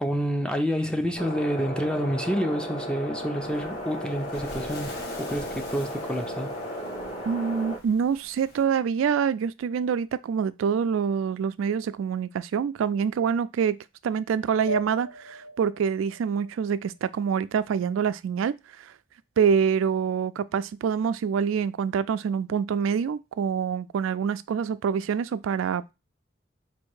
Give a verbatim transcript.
Un, ahí hay servicios de, de entrega a domicilio, eso se suele ser útil en estas situaciones. ¿O crees que todo esté colapsado? Mm, No sé todavía, yo estoy viendo ahorita como de todos los, los medios de comunicación. También qué bueno que, que justamente entró la llamada porque dicen muchos de que está como ahorita fallando la señal, pero capaz si podemos igual y encontrarnos en un punto medio con, con algunas cosas o provisiones o para